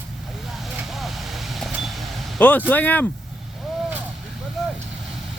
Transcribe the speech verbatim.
โอ้สวยงาม